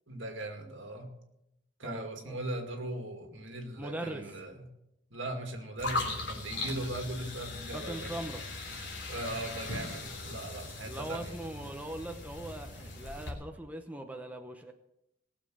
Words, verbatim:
ده جامد اه. كان اسمه ايه ده دوره؟ مين اللي مدرس. كان؟ لا مش المدرس اللي كان بيجي له بقى كل شويه في باسم الجامعه ده. سمرة. اه ده جامد، لا لا في اللي حته هو تانية. اسمه اللي هو لك هو اللي قال اعترف له باسمه بدل ابو شقة.